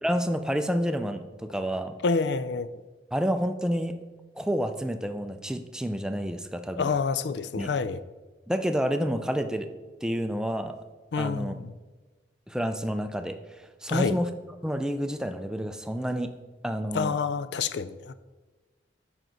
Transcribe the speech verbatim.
フランスのパリ・サンジェルマンとかは、ええ、あれは本当に個を集めたようなチ、チームじゃないですか、多分。ああ、そうですね。はに。い。だけどあれでも勝れてるっていうのは、うあの、ん。フランスの中で、そもそもフはい。ランスのリーグ自体のレベルがそんなに、あの、ああ、確かに。